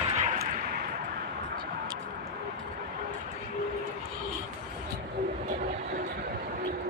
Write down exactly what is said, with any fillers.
(no speech)